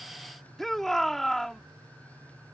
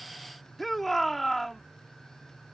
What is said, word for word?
to uh